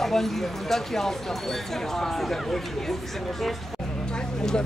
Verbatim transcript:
Aber das hier auf der